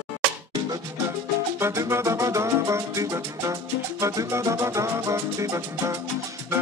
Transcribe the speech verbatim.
(no speech)